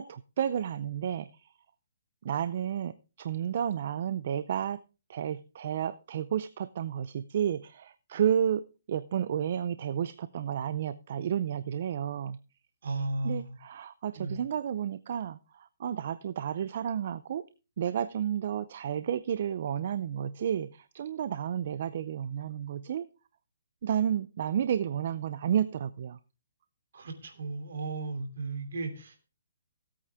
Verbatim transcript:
독백을 하는데 나는 좀 더 나은 내가 될 되어 되고 싶었던 것이지 그 예쁜 오해영이 되고 싶었던 건 아니었다. 이런 이야기를 해요. 근데 아 아 저도 네. 생각해 보니까 어 나도 나를 사랑하고 내가 좀 더 잘 되기를 원하는 거지 좀 더 나은 내가 되기를 원하는 거지 나는 남이 되기를 원한 건 아니었더라고요. 그렇죠. 어 네 이게